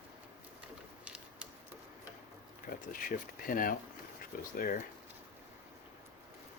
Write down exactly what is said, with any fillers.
Got the shift pin out, which goes there.